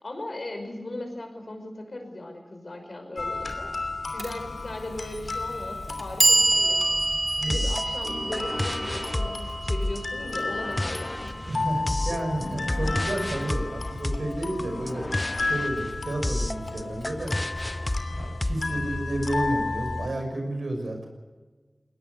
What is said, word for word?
Ama, eee, biz bunu mesela kafamıza takarız yani kızlar kendi aralarında. Biz erkeklerde böyle bir şey olmaması harika bir şey ya. Bir de bir akşam izlemesine direksiyonu kasıp çeviriyorsunuz ya, ona da hayranım. Yani, çok güzel tabii. Artık o şey değil de böyle şey tiyatro çevremde de pis yediriz diye bir oyun oynuyoruz. Bayağı gömülüyoruz zaten.